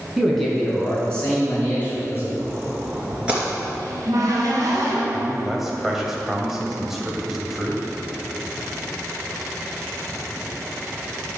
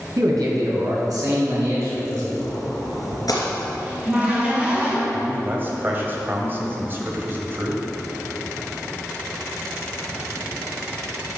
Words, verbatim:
He would give you or the same money as you. Unless precious promises in the scriptures are true.